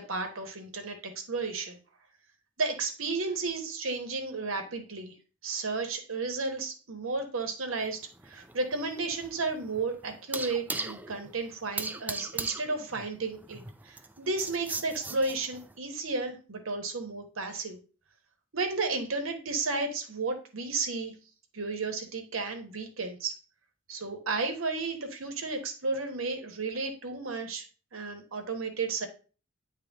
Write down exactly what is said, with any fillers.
part of internet exploration. The experience is changing rapidly. Search results more personalized, recommendations are more accurate, and content find us instead of finding it. This makes the exploration easier but also more passive. When the internet decides what we see, curiosity can weakens. So I worry the future explorer may rely too much on automated